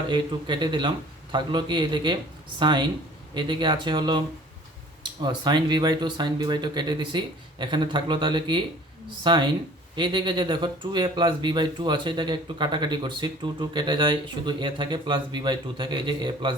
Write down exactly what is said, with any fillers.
এইটুকু কেটে দিলাম, থাকলো কি এদিকে সাইন, এদিকে আছে হলো sign B by two, sign B by two কেটে দিছি, এখানে থাকলো তাহলে কি সাইন, এইদিকে যে দেখো two A plus B by two আছে, এটাকে একটু কাটাকাটি করছি, টু টু কেটে যায়, শুধু এ থাকে প্লাস বি বাই টু থাকে, এই যে এ প্লাস